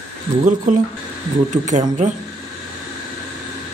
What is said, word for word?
Google खोला, go to camera,